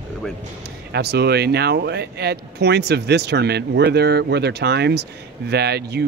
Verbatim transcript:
for the win. Absolutely. Now, at points of this tournament, were there were there times that you